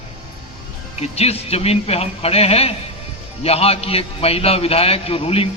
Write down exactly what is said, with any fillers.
कि जिस जमीन पे हम खड़े हैं, यहाँ की एक महिला विधायक जो रूलिंग